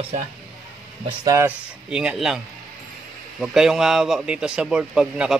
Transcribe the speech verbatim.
Basta ingat lang. Huwag kayong hawak dito sa board pag naka